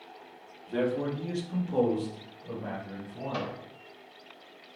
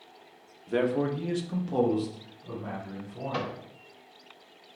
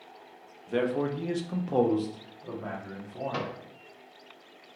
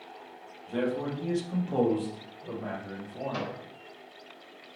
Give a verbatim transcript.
Therefore he is composed of Mandarin form.